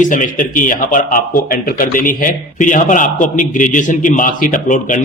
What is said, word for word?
Semester की यहाँ पर आपको एंटर कर देनी है। फिर यहाँ पर आपको अपनी ग्रेजुएशन की मार्कशीट अपलोड करनी